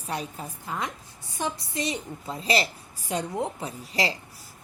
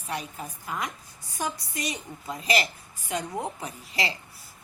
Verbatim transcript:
साई का स्थान सबसे ऊपर है, सर्वोपरि है।